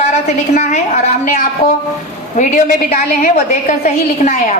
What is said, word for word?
से लिखना है और हमने आपको वीडियो में भी डाले हैं, वो देखकर सही लिखना है आप।